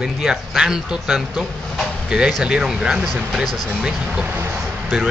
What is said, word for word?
Vendía tanto, tanto, que de ahí salieron grandes empresas en México. Pero